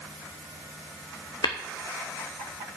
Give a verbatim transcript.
(no speech)